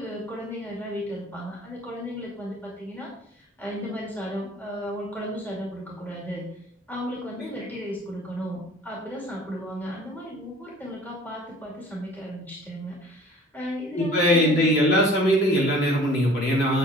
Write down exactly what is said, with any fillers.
குழந்தைங்கலாம் வீட்ல இருப்பாங்க. அந்த குழந்தைங்களுக்கு வந்து பார்த்தீங்கன்னா, அ இந்த மாரி சாதம், அ அவங்களுக்கு குழம்பு சாதம் குடுக்கக்கூடாது. அவங்களுக்கு வந்து வெரைட்டி ரைஸ் குடுக்கணும். அப்பதான் சாப்பிடுவாங்க. அந்த மாரி ஒவ்வொருத்தவங்களுக்கா பார்த்து, பார்த்து சமைக்க ஆரம்பிச்சுட்டேங்க. அ இதுல இப்ப வந்து இந்த பார்த்தீங்கன்னா எல்லா சமையலும் எல்லா நேரமும் நீங்க பண்ணி ஏன்னா